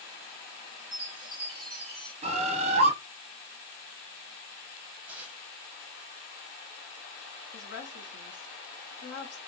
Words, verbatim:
He's restlessness. Perhaps